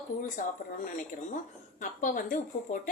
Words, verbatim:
கூழ் சாப்பிட்றோன்னு நினைக்கிறோமோ அப்போ வந்து உப்பு போட்டு